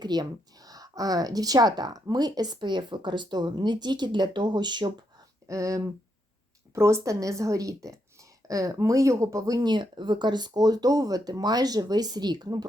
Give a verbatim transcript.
крем. Дівчата, ми ес пе еф використовуємо не тільки для того, щоб просто не згоріти. Ми його повинні використовувати майже весь рік. Ну,